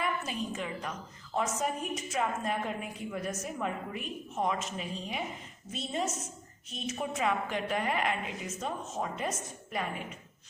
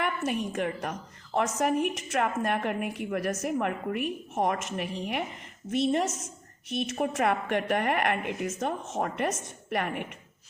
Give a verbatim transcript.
Trap नहीं करता, और सन हीट ट्रैप ना करने की वजह से मरकुरी हॉट नहीं है। वीनस हीट को ट्रैप करता है and it is the hottest planet.